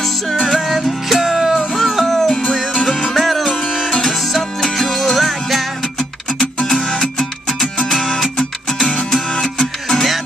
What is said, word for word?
and come home with a medal or something cool like that.